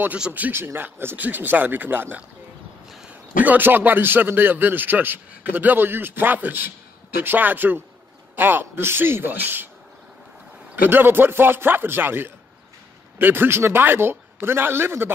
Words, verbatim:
Going to some teaching now. There's a teaching side of me coming out now. We're going to talk about these seven-day Adventist church because the devil used prophets to try to uh, deceive us. The devil put false prophets out here. They preaching the Bible, but they're not living the Bible.